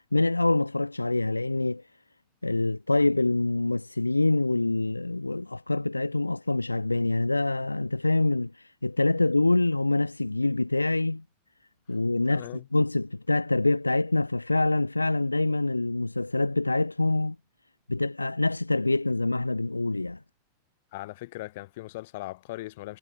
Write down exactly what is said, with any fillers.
من الاول ما اتفرجتش عليها لاني ال- طيب الممثلين وال... والافكار بتاعتهم اصلا مش عجباني يعني. ده انت فاهم ال- التلاتة دول هم نفس الجيل بتاعي ونفس تمام. الكونسبت بتاع التربية بتاعتنا، ففعلا فعلا دايما المسلسلات بتاعتهم بتبقى نفس تربيتنا زي ما احنا بنقول يعني. على فكرة كان في مسلسل عبقري اسمه لام